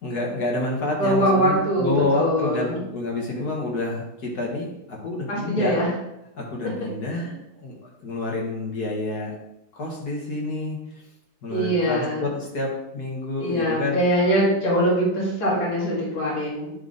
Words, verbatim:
Nggak nggak ada manfaatnya, Buang-buang maksudnya waktu, buang-buang waktu dan betul. ngabisin uang, udah kita nih aku udah Pasti pindah Jaya. aku udah pindah, ng ngeluarin biaya kos di sini, ngeluarin Iya. transport setiap minggu Iya, gitu kan. biayanya jauh lebih besar kan yang sudah dikeluarin.